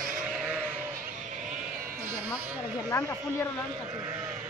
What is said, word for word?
biar mas biar langka full year langka tuh.